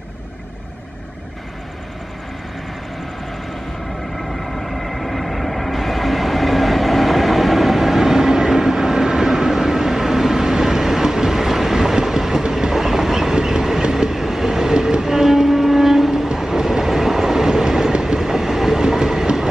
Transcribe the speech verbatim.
(no speech)